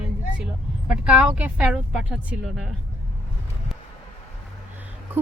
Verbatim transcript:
দিচ্ছিল, বাট কাউকে ফেরত পাঠাচ্ছিল না।